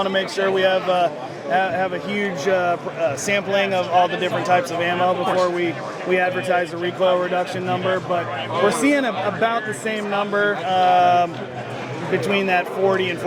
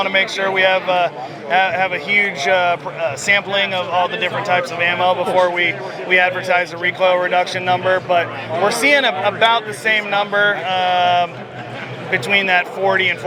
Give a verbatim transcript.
want to make sure we have uh, have a huge uh, uh, sampling of all the different types of ammo before we we advertise the recoil reduction number. But we're seeing a, about the same number um, between that forty and